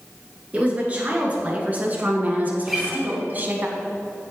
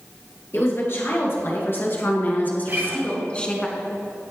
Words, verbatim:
It was but child's play for so strong a man as Mister Single to shake up